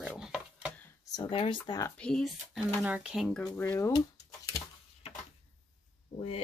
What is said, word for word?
So there's that piece. And then our kangaroo, which